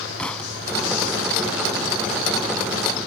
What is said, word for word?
(no speech)